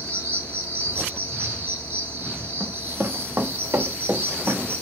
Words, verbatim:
(no speech)